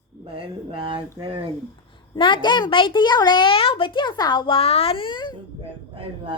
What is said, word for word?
น้าแจ้งไปเที่ยวแล้วไปเที่ยวสาววัน